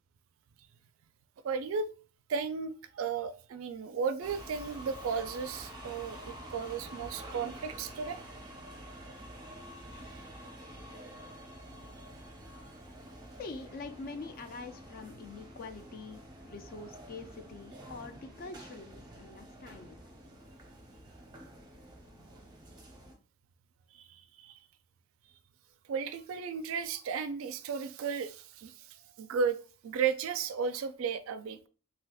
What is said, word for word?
What do you think? Uh, I mean, what do you think the causes uh, it causes most conflicts today? See, like many arise from inequality, resource scarcity, or the cultural misunderstanding. Political interest and historical gr- grudges also play a big